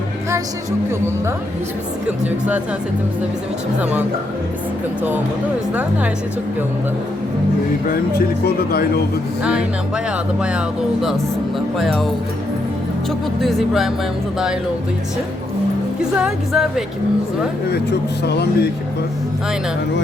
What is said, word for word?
Her şey çok yolunda. Hiçbir sıkıntı yok. Zaten setimizde bizim hiçbir zaman bir sıkıntı olmadı. O yüzden her şey çok yolunda. İbrahim Çelikoğlu da dahil oldu diziye. Aynen. Bayağı da bayağı da oldu aslında. Bayağı oldu. Çok mutluyuz İbrahim aramıza dahil olduğu için. Güzel güzel bir ekibimiz var. Evet, çok sağlam bir ekip var. Aynen. Yani